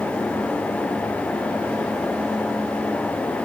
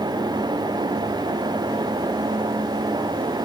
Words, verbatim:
(no speech)